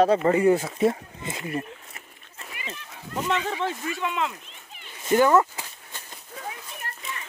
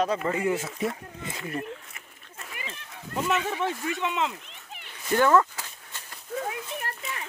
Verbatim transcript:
ज़्यादा बड़ी हो सकती है इसलिए। मम्मा सर भाई बीच मम्मा में ये देखो